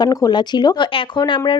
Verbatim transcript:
দোকান খোলা ছিল। তো এখন আমরা